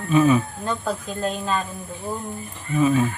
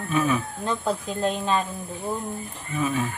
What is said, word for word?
Uh-uh. No, pag sila ay naroon doon. Uh-uh.